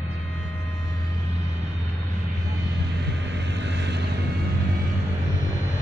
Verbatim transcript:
(no speech)